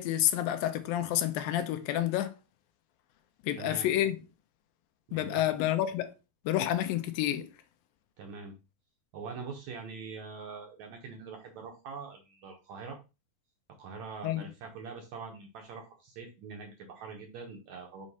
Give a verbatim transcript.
السنه بقى بتاعت الكليه الخاصه امتحانات والكلام ده، بيبقى في تمام. ايه، ببقى بروح بقى بروح اماكن كتير. تمام. هو انا بص يعني آه، الاماكن اللي انا بحب اروحها القاهره. القاهره اه. بلفها كلها، بس طبعا ما ينفعش اروحها في الصيف لان هناك بتبقى حر جدا. آه، هو